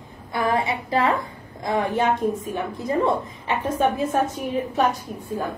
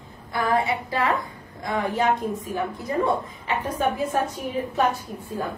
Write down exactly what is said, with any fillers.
একটা ইয়া কিনছিলাম, কি জানো, একটা সাবজেসাচির ক্লাচ কিনছিলাম।